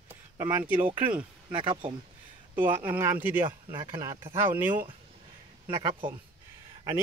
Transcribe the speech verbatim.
ประมาณกิโลครึ่งนะครับผมตัวงามๆทีเดียวนะขนาดเท่านิ้วนะครับผม